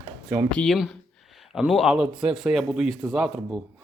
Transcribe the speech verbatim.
цьомки їм. Ну, але це все я буду їсти завтра, бо